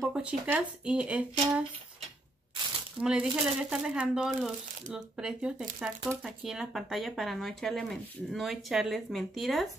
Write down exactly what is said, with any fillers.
un poco chicas y estas, como les dije, les voy a estar dejando los, los precios exactos aquí en la pantalla para no echarle, no echarles mentiras.